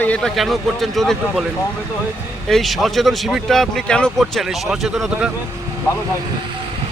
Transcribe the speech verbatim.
এটা কেন করছেন যদি একটু বলেন। এই সচেতন শিবিরটা আপনি কেন করছেন, এই সচেতনতাটা?